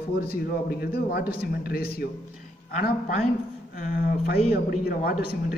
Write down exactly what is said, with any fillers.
Four zero அப்படிங்கிறது water cement ratio. ஆனால் point five அப்படிங்கிற வாட்டர் சிமெண்ட்